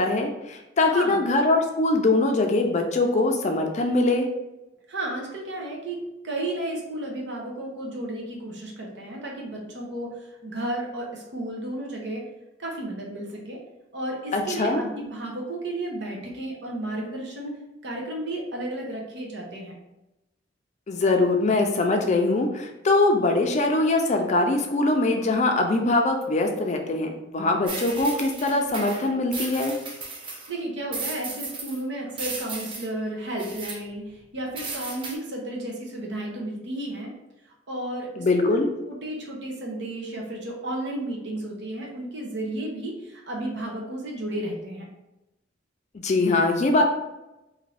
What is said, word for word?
है ताकि ना हाँ। घर और स्कूल दोनों जगह बच्चों को समर्थन मिले? हाँ, आजकल क्या है कि कई नए स्कूल अभिभावकों को जोड़ने की कोशिश करते हैं ताकि बच्चों को घर और स्कूल दोनों जगह काफ़ी मदद मिल सके। और इसके अच्छा। लिए अभिभावकों के लिए बैठकें और मार्गदर्शन कार्यक्रम भी अलग-अलग रखे जाते हैं। जरूर, मैं समझ गई हूँ। तो बड़े शहरों या सरकारी स्कूलों में जहाँ अभिभावक व्यस्त रहते हैं, वहाँ बच्चों को किस तरह समर्थन मिलती है? देखिए क्या होता है, ऐसे स्कूलों में अक्सर काउंसलर, हेल्पलाइन या फिर सामूहिक सत्र जैसी सुविधाएं तो मिलती ही हैं। और स्कूल बिल्कुल। छोटे छोटे संदेश या फिर जो ऑनलाइन मीटिंग्स होती हैं उनके ज़रिए भी अभिभावकों से जुड़े रहते हैं। जी हाँ, ये बात